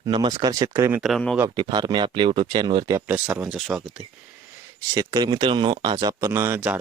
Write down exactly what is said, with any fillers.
नमस्कार शेतकरी मित्रांनो, गावठी फार्म या आपल्या यूट्यूब चॅनलवरती आपल्या सर्वांचं स्वागत आहे। शेतकरी मित्रांनो, आज आपण झाड